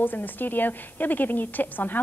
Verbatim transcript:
in the studio. He'll be giving you tips on how